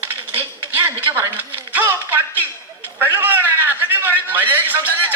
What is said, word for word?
ഞാൻ എന്തൊക്കെയോ പറയുന്നു.